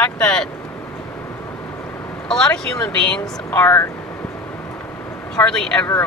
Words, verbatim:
fact that a lot of human beings are hardly ever